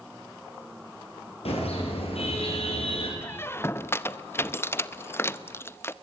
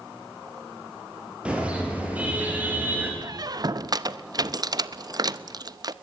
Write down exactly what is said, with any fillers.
(no speech)